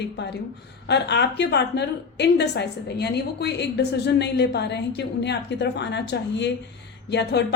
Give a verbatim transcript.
देख पा रही हूँ। और आपके पार्टनर इनडिसाइसिव है, यानी वो कोई एक डिसीजन नहीं ले पा रहे हैं कि उन्हें आपकी तरफ आना चाहिए या थर्ड